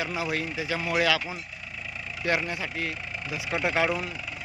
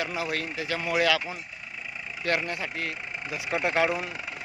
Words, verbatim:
पेरणं होईल, त्याच्यामुळे आपण पेरण्यासाठी दसकटं काढून